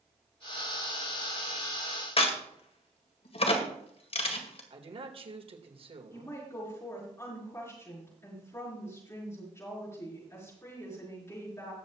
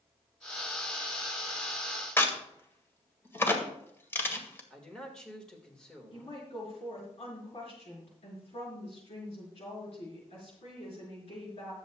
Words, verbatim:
I do not choose to consume. He might go forth unquestioned, and thrum the strings of jollity, as free as any gay bat